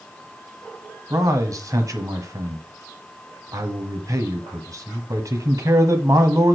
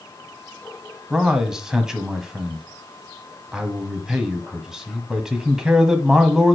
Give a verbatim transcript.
Rise, Sancho my friend, I will repay your courtesy by taking care that my lord